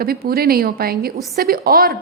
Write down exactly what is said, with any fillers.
कभी पूरे नहीं हो पाएंगे, उससे भी और